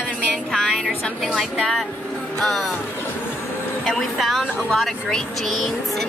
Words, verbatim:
Seven Mankind or something like that. Um, and we found a lot of great jeans in